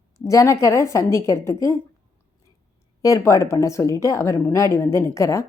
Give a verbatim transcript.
ஜனகரை சந்திக்கிறதுக்கு ஏற்பாடு பண்ண சொல்லிவிட்டு அவர் முன்னாடி வந்து நிற்கிறா.